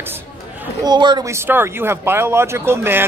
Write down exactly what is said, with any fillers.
Well, where do we start? You have biological men